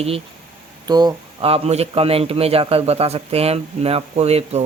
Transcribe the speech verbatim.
तो आप मुझे कमेंट में जाकर बता सकते हैं, मैं आपको वे